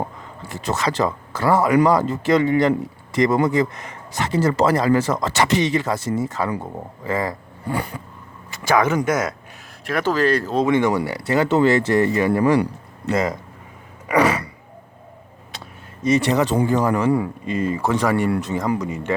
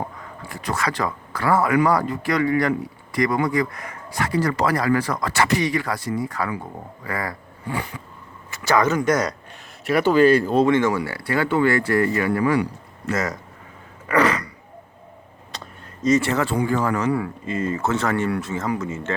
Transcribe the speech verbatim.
이렇게 쭉 하죠. 그러나 얼마 육 개월 일 년 뒤에 보면 그 사귄 줄 뻔히 알면서 어차피 이 길 갈 수 있니 가는 거고. 예. 자, 그런데 제가 또 왜 오 분이 넘었네. 제가 또 왜 제 얘기하냐면, 네. 이 제가 존경하는 이 권사님 중에 한 분인데,